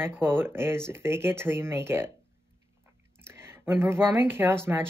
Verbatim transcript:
My quote is, fake it till you make it. When performing chaos magic